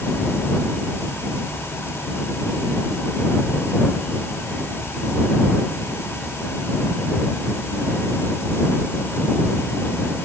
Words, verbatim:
(no speech)